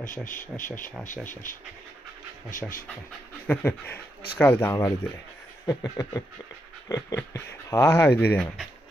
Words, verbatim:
よしよしよしよしよしよしよしよし疲れたあまりではい出るやん。